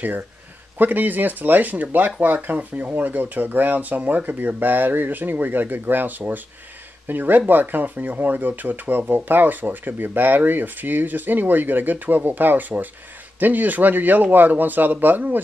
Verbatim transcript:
here. Quick and easy installation. Your black wire coming from your horn will go to a ground somewhere. It could be your battery or just anywhere you got a good ground source. Then your red wire coming from your horn will go to a twelve volt power source. It could be a battery, a fuse, just anywhere you got a good twelve volt power source. Then you just run your yellow wire to one side of the button, which